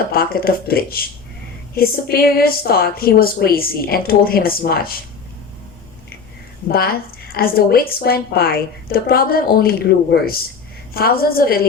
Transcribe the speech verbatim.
a bucket of bleach. His superiors thought he was crazy and told him as much. But as the weeks went by, the problem only grew worse. Thousands of